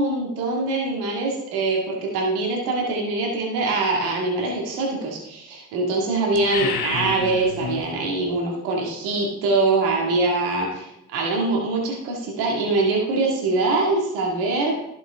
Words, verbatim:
montón de animales, eh, porque también esta veterinaria atiende a, a animales exóticos. Entonces habían aves, habían ahí unos conejitos, había, había mu- muchas cositas y me dio curiosidad saber